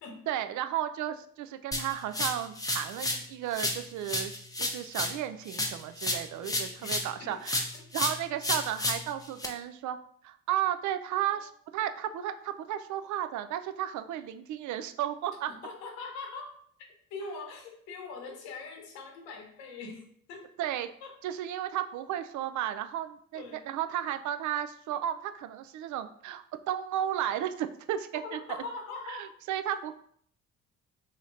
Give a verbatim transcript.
对，然后就就是跟他好像谈了一个就是就是小恋情什么之类的，我就觉得特别搞笑。然后那个校长还到处跟人说，哦，对，他不太他不太他不太说话的，但是他很会聆听人说话。比我比我的前任强一百倍。对，就是因为他不会说嘛，然后那那对。然后他还帮他说，哦，他可能是这种东欧来的这这些人，所以他不